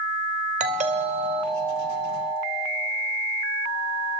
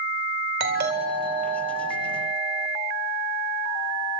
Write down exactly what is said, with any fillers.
(no speech)